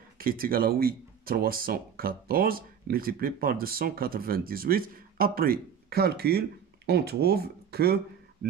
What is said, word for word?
qui est égal à huit trois cent quatorze multiplié par deux cent quatre-vingt-dix-huit. Après calcul, on trouve que